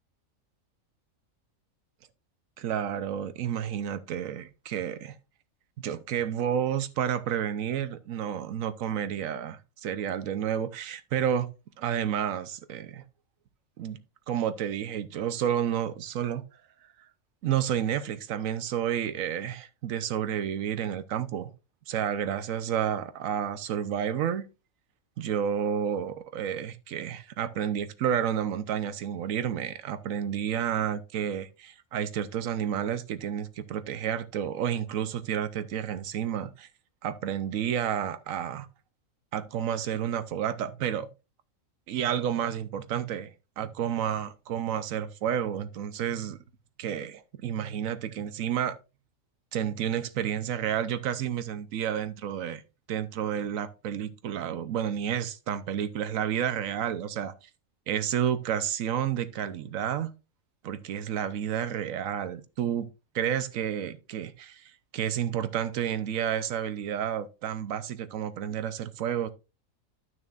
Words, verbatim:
Claro, imagínate que yo que vos para prevenir no, no comería cereal de nuevo, pero además, eh, como te dije, yo solo no, solo no soy Netflix, también soy eh, de sobrevivir en el campo. O sea, gracias a, a Survivor, yo eh, que aprendí a explorar una montaña sin morirme, aprendí a que hay ciertos animales que tienes que protegerte o, o incluso tirarte tierra encima. Aprendí a, a, a cómo hacer una fogata, pero y algo más importante, a cómo, a cómo hacer fuego. Entonces, que imagínate que encima sentí una experiencia real. Yo casi me sentía dentro de, dentro de la película. o- Bueno, ni es tan película, es la vida real. O sea, es educación de calidad porque es la vida real. ¿Tú crees que, que, que es importante hoy en día esa habilidad tan básica como aprender a hacer fuego?